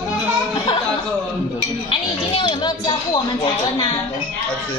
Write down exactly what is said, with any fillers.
哎，你今天有没有照顾我们彩恩呐？